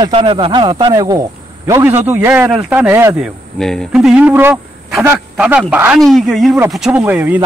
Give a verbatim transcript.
따내다 하나 따내고 여기서도 얘를 따내야 돼요. 네. 근데 일부러 다닥 다닥 많이 이게 일부러 붙여본 거예요. 이